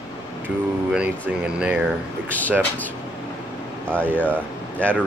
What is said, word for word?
do anything in there except I uh, add a